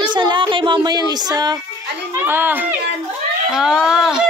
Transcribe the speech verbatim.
Isa laki, mama yung isa. Ah. Ah.